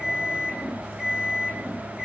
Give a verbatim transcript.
(no speech)